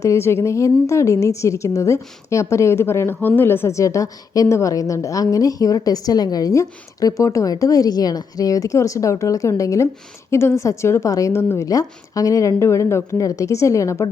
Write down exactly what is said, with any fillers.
രേവതി ചോദിക്കുന്നത് എന്താടി നീ ചിരിക്കുന്നത്? അപ്പോൾ രേവതി പറയണം ഒന്നുമില്ല സച്ചേട്ടാ എന്ന് പറയുന്നുണ്ട്. അങ്ങനെ ഇവർ ടെസ്റ്റ് എല്ലാം കഴിഞ്ഞ് റിപ്പോർട്ടുമായിട്ട് വരികയാണ്. രേവതിക്ക് കുറച്ച് ഡൗട്ടുകളൊക്കെ ഉണ്ടെങ്കിലും ഇതൊന്നും സച്ചിയോട് പറയുന്നൊന്നുമില്ല. അങ്ങനെ രണ്ടുപേരും ഡോക്ടറിൻ്റെ അടുത്തേക്ക് ചെല്ലുകയാണ്. അപ്പോൾ